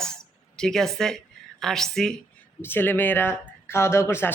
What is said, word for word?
ঠিক আছে, আসছি, ছেলেমেয়েরা খাওয়া দাওয়া করছে।